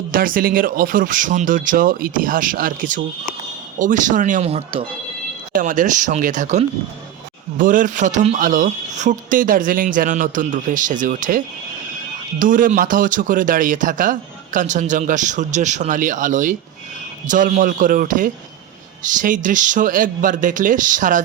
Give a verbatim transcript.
দার্জিলিংয়ের অপরূপ সৌন্দর্য, ইতিহাস আর কিছু অবিস্মরণীয় মুহূর্ত। আমাদের সঙ্গে থাকুন। ভোরের প্রথম আলো ফুটতে দার্জিলিং যেন নতুন রূপে সেজে ওঠে। দূরে মাথা উঁচু করে দাঁড়িয়ে থাকা কাঞ্চনজঙ্ঘার সূর্যের সোনালি আলোয় ঝলমল করে ওঠে। সেই দৃশ্য একবার দেখলে সারা